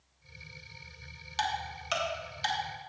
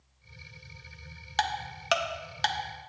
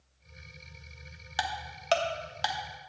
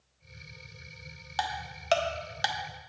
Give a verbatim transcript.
(no speech)